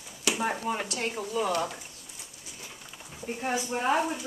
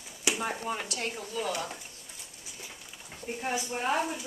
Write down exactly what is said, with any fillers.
you might want to take a look, because what I would